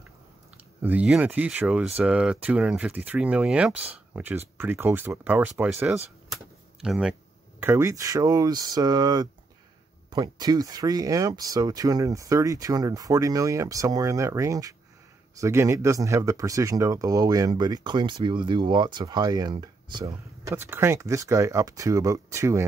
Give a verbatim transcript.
The Unity shows uh, two hundred fifty-three milliamps, which is pretty close to what the power supply says. And the Kawitz shows uh, zero point two three amps, so two hundred thirty, two hundred forty milliamps, somewhere in that range. So again, it doesn't have the precision down at the low end, but it claims to be able to do lots of high end. So let's crank this guy up to about two amps.